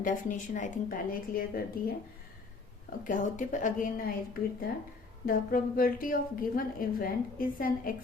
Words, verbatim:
definition I think पहले clear कर दी है क्या होती है, पर again I repeat that the probability of given event is an